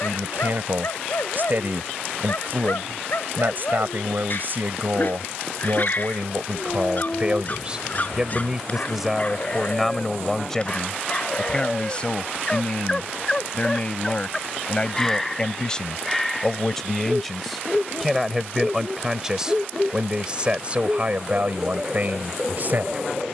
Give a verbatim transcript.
a mechanical, steady, and fluid, not stopping where we see a goal, nor avoiding what we call failures. Yet beneath this desire for nominal longevity, apparently so inane, there may lurk an ideal ambition of which the ancients cannot have been unconscious when they set so high a value on fame and theft.